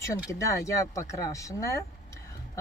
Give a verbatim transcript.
Девчонки, да, я покрашенная.